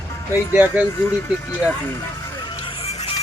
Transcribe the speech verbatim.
এই দেখেন জুড়িতে কি আছে।